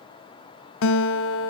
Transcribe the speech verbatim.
(no speech)